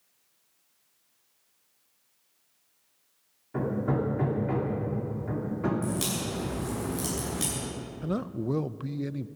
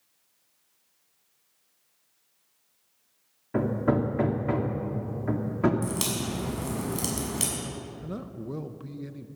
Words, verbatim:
And that will be any